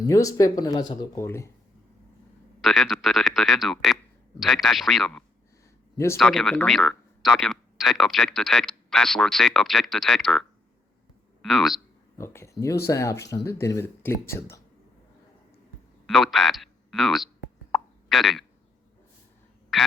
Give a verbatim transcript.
News పేపర్ని ఎలా చదువుకోవాలి? The Hindu, the, the, the Hindu, tag dash freedom. News document paper reader, document tag object detect, password say object detector. News. Okay, news అనే option ఉంది, దీని మీద click చేద్దాం. Notepad, news, heading.